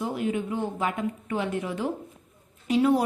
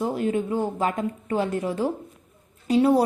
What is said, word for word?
ಇವರಿಬ್ಬರು bottom two ಅಲ್ಲಿರೋದು. ಇನ್ನೂ